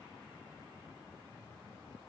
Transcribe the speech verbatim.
(no speech)